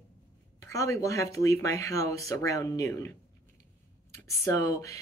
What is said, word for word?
probably will have to leave my house around noon. So